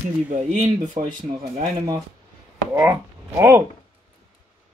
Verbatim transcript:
Lieber ihn, bevor ich noch alleine mache. Oh, oh!